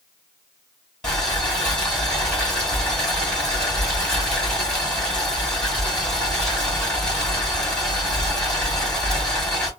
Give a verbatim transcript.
(no speech)